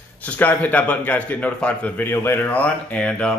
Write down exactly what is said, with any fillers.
Subscribe, hit that button, guys, get notified for the video later on, and um,